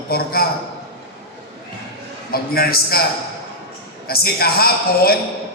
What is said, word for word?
doktor ka, mag-nurse ka. Kasi kahapon,